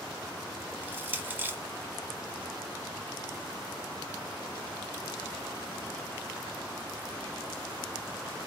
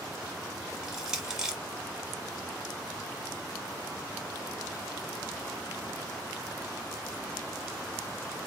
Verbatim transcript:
(no speech)